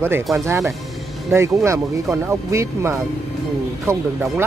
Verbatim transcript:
Có thể quan sát này, đây cũng là một cái con ốc vít mà không được đóng lắp.